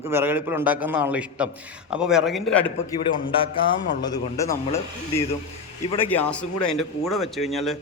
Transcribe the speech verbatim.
വിറകടുപ്പിൽ ഉണ്ടാക്കുന്നതാണല്ലോ ഇഷ്ടം. അപ്പോൾ വിറകിൻ്റെ ഒരു അടുപ്പൊക്കെ ഇവിടെ ഉണ്ടാക്കാം എന്നുള്ളത് കൊണ്ട് നമ്മൾ എന്ത് ചെയ്തു, ഇവിടെ ഗ്യാസും കൂടെ അതിൻ്റെ കൂടെ വെച്ച് കഴിഞ്ഞാൽ